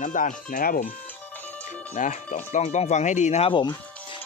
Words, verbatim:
น้ำตาลนะครับผมนะต้องต้องต้องฟังให้ดีนะครับผม